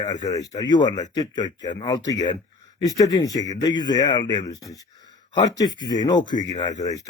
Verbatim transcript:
Arkadaşlar yuvarlak, dikdörtgen, altıgen istediğiniz şekilde yüzeye ayarlayabilirsiniz. Hard disk yüzeyini okuyor yine arkadaşlar.